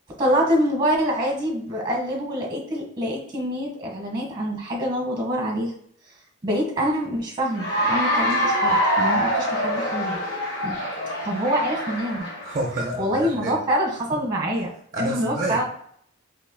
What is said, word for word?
فطلعت الموبايل عادي بقلبه، لقيت لقيت كمية إعلانات عن الحاجة اللي أنا بدور عليها. بقيت أنا مش فاهمة، أنا ما كلمتش حد، أنا ما قلتش لحد خالص. طب هو عرف منين؟ هو والله الموضوع فعلا حصل معايا، انا خد الموضوع بالك، فعلا.